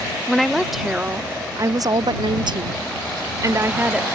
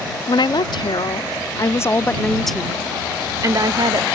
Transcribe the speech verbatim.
When I left Harrow, I was all but nineteen, and I had